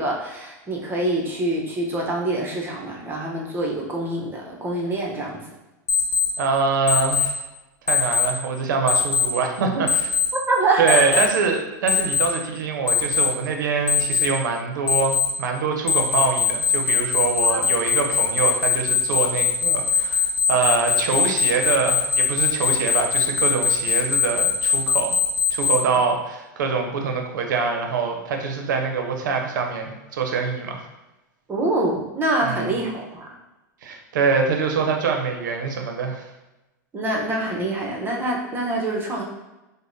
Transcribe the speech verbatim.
呃，你可以去去做当地的市场嘛，让他们做一个供应的供应链这样子。呃，太难了，我只想把书读完。对，但是但是你倒是提醒我，就是我们那边其实有蛮多蛮多出口贸易的，就比如说我有一个朋友，他就是做那个呃球鞋的，也不是球鞋吧，就是各种鞋子的出口，出口到各种不同的国家，然后他就是在那个 WhatsApp 上面做生意嘛。哦，那很厉害嗯，呀，对，他就说他赚美元什么的。那那很厉害呀，那他那他就是创